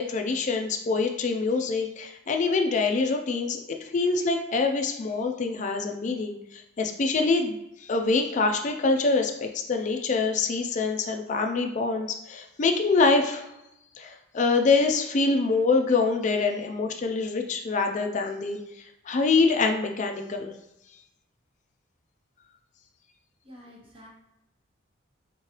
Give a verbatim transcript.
traditions, poetry, music, and even daily routines, it feels like every small thing has a meaning, especially a way Kashmir culture respects the nature, seasons, and family bonds, making life uh, there is feel more grounded and emotionally rich rather than the hurried and mechanical.